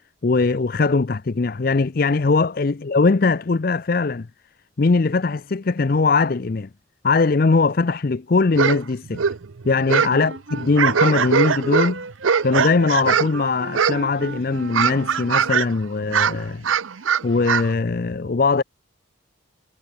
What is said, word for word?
و- وخدهم تحت جناحه. يعني يعني هو ال- لو انت هتقول بقى فعلا مين اللي فتح السكه، كان هو عادل امام. عادل امام هو فتح لكل الناس دي السكه. يعني علاء ولي الدين ومحمد هنيدي دول كانوا دايما على طول مع افلام عادل امام، المنسي مثلا و... و... وبعض